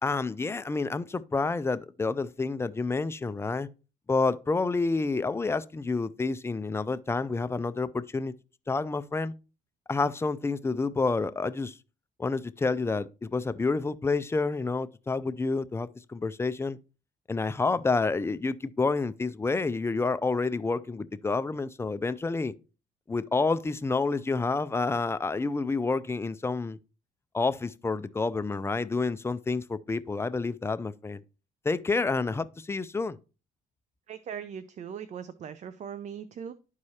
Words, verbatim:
Um, yeah, I mean, I'm surprised that the other thing that you mentioned, right? But probably I will be asking you this in another time. We have another opportunity to talk, my friend. I have some things to do, but I just wanted to tell you that it was a beautiful pleasure, you know, to talk with you, to have this conversation. And I hope that y- you keep going in this way. You, you are already working with the government, so eventually, with all this knowledge you have, uh, uh, you will be working in some office for the government, right? Doing some things for people. I believe that, my friend. Take care and I hope to see you soon. Take care, you too. It was a pleasure for me too.